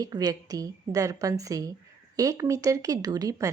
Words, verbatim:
एक व्यक्ति दर्पण से एक मीटर की दूरी पर